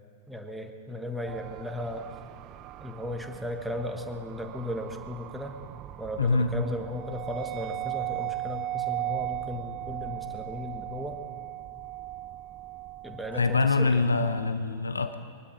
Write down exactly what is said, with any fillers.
يعني من غير ما يعمل لها إن هو يشوف يعني الكلام ده أصلا ده كود ولا مش كود وكده، ولا بياخد مهم. الكلام زي ما هو كده خلاص. لو نفذه هتبقى مشكلة، بحيث إن هو ممكن كل المستخدمين اللي جوه يبقى بياناتهم هيبانوا تتسرق. لل... لل... للأب.